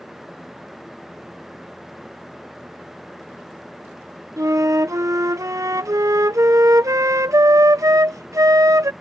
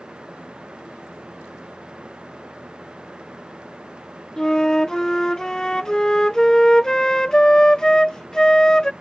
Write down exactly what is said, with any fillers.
(no speech)